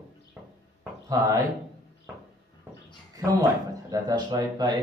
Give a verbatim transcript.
Pi, كم واي فتحة ذات عشرة باي